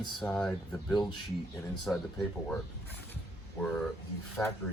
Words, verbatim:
Inside the build sheet and inside the paperwork were the factory